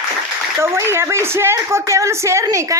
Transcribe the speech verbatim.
तो वही है भाई, शेर को केवल शेर नहीं